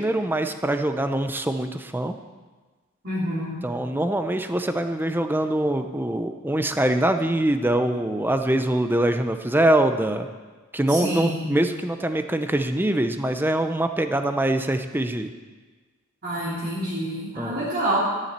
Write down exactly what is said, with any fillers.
mas para jogar não sou muito fã. Uhum. Então, normalmente você vai me ver jogando o, um Skyrim da vida, ou às vezes o The Legend of Zelda, que não, não, mesmo que não tenha mecânica de níveis, mas é uma pegada mais R P G. Ah, entendi. Ah, Então, legal.